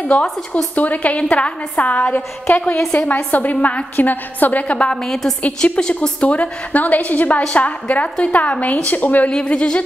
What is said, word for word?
gosta de costura, quer entrar nessa área, quer conhecer mais sobre máquina, sobre acabamentos e tipos de costura, não deixe de baixar gratuitamente o meu livro digital.